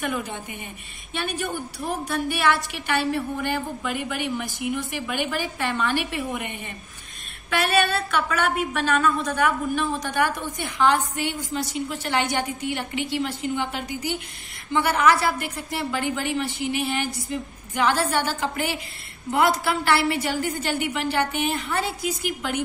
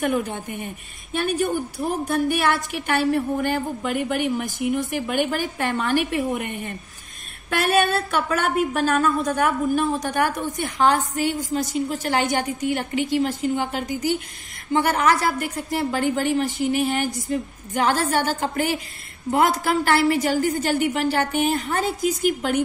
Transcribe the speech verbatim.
हो जाते हैं। यानी जो उद्योग धंधे आज के टाइम में हो रहे हैं वो बड़े बड़े मशीनों से बड़े बड़े पैमाने पे हो रहे हैं। पहले अगर कपड़ा भी बनाना होता था, बुनना होता था, तो उसे हाथ से ही उस मशीन को चलाई जाती थी, लकड़ी की मशीन हुआ करती थी। मगर आज आप देख सकते हैं बड़ी बड़ी मशीनें हैं जिसमें ज्यादा से ज्यादा कपड़े बहुत कम टाइम में जल्दी से जल्दी बन जाते हैं। हर एक चीज की बड़ी